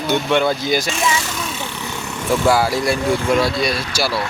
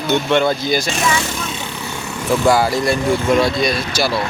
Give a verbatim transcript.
દૂધ ભરવા જઈએ છે તો ગાડી લઈને દૂધ ભરવા જઈએ છે. ચાલો